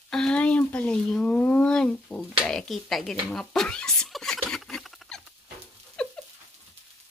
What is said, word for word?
Ah, yan pala yun. Pugay, kita gini mga pars.